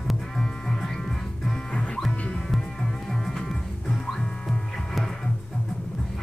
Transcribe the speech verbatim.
(no speech)